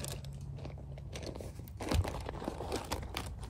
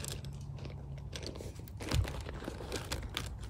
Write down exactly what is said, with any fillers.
(no speech)